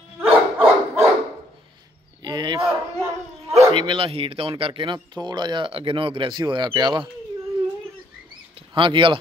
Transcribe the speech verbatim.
ਇਹ female heat ਤੇ ਆਉਣ ਕਰਕੇ ਨਾ ਥੋੜਾ ਜਿਹਾ ਅੱਗੇ ਨੂੰ ਅਗਰੈਸਿਵ ਹੋਇਆ ਪਿਆ ਵਾ। ਹਾਂ ਕੀ ਗੱਲ